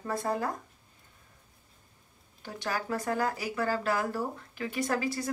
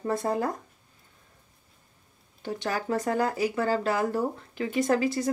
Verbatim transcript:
मसाला, तो चाट मसाला एक बार आप डाल दो, क्योंकि सभी चीज़ें